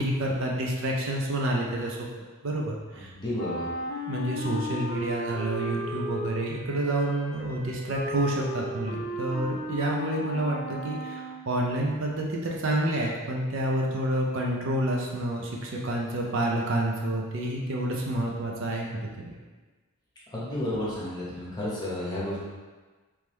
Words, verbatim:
हे करतात डिस्ट्रॅक्शन्स म्हणाले त्याच्यासोबत, बरोबर? अगदी बरोबर. म्हणजे सोशल मीडिया झालं, YouTube वगैरे इकडं जाऊन डिस्ट्रॅक्ट होऊ शकतात मुलं. तर यामुळे मला वाटतं, की ऑनलाईन पद्धती तर चांगल्या आहेत, पण त्यावर थोडं कंट्रोल असणं शिक्षकांचं, पालकांचं तेही तेवढंच महत्त्वाचं आहे कधीतरी. अगदी बरोबर सांगितलं तुम्ही. खरंच अ, ह्या गोष्टी